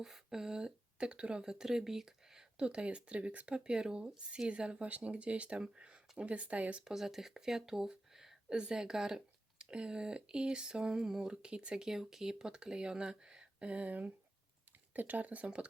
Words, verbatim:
tekturowy trybik. Tutaj jest trybik z papieru, sisal właśnie gdzieś tam wystaje spoza tych kwiatów, zegar i są murki, cegiełki podklejone. Te czarne są podklejone